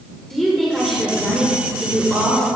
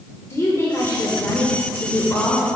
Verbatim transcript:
Do you think I should have done it to you all?